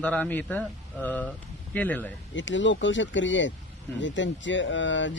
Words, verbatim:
तर आम्ही इथं केलेलं आहे. इथले लोकल शेतकरी जे आहेत म्हणजे त्यांचे